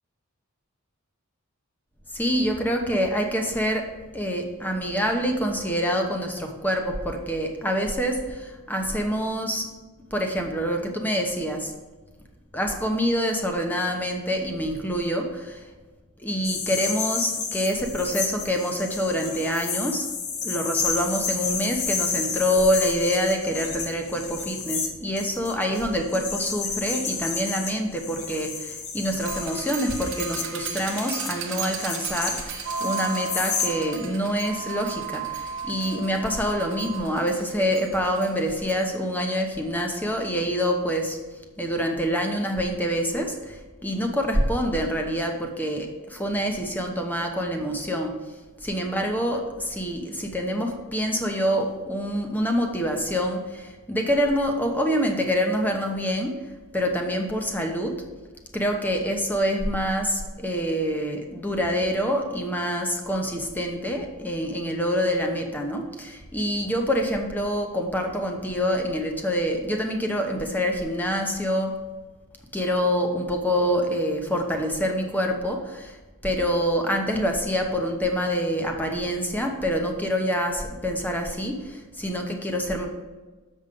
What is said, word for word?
Sí, yo creo que hay que ser eh, amigable y considerado con nuestros cuerpos porque a veces hacemos, por ejemplo, lo que tú me decías, has comido desordenadamente y me incluyo y queremos que ese proceso que hemos hecho durante años lo resolvamos en un mes que nos entró la idea de querer tener el cuerpo fitness y eso ahí es donde el cuerpo sufre y también la mente porque y nuestras emociones porque nos frustramos al no alcanzar una meta que no es lógica. Y me ha pasado lo mismo, a veces he, he pagado membresías un año en el gimnasio y he ido pues eh, durante el año unas veinte veces y no corresponde en realidad porque fue una decisión tomada con la emoción. Sin embargo, si, si tenemos, pienso yo, un- una motivación de querernos, obviamente querernos vernos bien, pero también por salud, creo que eso es más eh, duradero y más consistente en, en el logro de la meta, ¿no? Y yo, por ejemplo, comparto contigo en el hecho de, yo también quiero empezar el gimnasio, quiero un poco eh, fortalecer mi cuerpo, pero antes lo hacía por un tema de apariencia, pero no quiero ya pensar así, sino que quiero ser